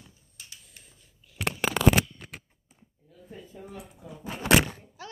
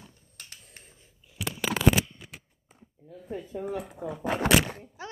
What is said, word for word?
Entonces echamos los cajones.